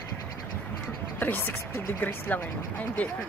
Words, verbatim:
three sixty degrees lang eh. Ay, hindi.